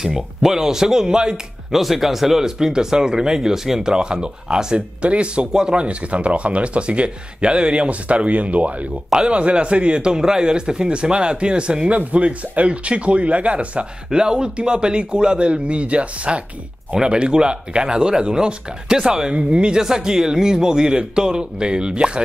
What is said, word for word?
Bueno, según Mike, no se canceló el Splinter Cell Remake y lo siguen trabajando. Hace tres o cuatro años que están trabajando en esto, así que ya deberíamos estar viendo algo. Además de la serie de Tomb Raider, este fin de semana tienes en Netflix El Chico y la Garza, la última película del Miyazaki. Una película ganadora de un Oscar. Ya saben, Miyazaki, el mismo director del Viaje